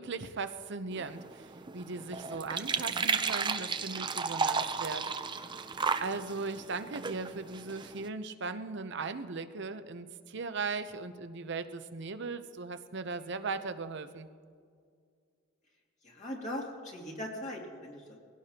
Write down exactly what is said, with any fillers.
Wirklich faszinierend, wie die sich so anpassen können. Das finde ich bewundernswert. Also, ich danke dir für diese vielen spannenden Einblicke ins Tierreich und in die Welt des Nebels. Du hast mir da sehr weitergeholfen. Ja, doch, zu jeder Zeit, wenn du so